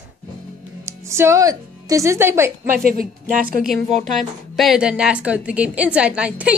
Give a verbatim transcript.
So, this is like my, my favorite NASCAR game of all time. Better than NASCAR, the game Inside nineteen.